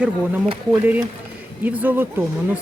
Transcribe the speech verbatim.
червоному кольорі і в золотому. Ну,